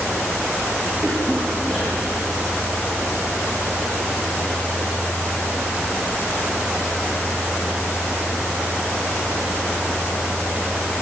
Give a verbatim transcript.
(no speech)